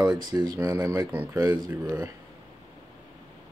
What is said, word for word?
Galaxies, man, they make them crazy, bro.